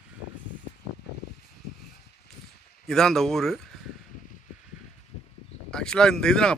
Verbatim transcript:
இதான் அந்த ஊர். ஆக்சுவலாக இந்த இது நாங்கள்